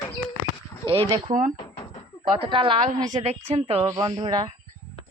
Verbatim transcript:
এই দেখুন কতটা লাল হয়েছে, দেখছেন তো বন্ধুরা।